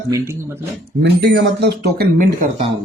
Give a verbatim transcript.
Minting का मतलब minting का मतलब टोकन मिंट करता हूँ।